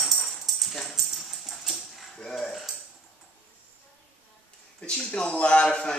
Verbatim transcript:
Okay. Good. But she's been a lot of fun.